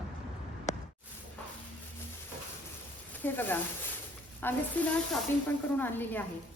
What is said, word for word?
हे बघा, अगस्तीला शॉपिंग पण करून आणलेली आहे.